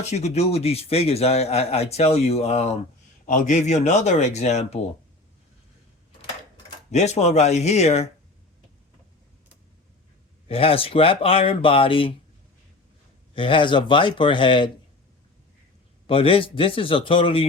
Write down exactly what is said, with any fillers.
you could do with these figures. I, I, I tell you, um, I'll give you another example. This one right here, it has scrap iron body. It has a Viper head. But this, this is a totally